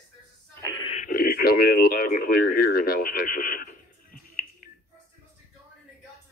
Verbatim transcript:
Coming in loud and clear here in Dallas, Texas.